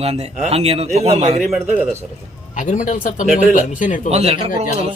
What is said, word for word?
Agreement ಅದ sir agreement ಅಲ್ಲ sir ತಮ್ಮ ಪರ್ಮಿಷನ್ ಇರ್ತದೆ.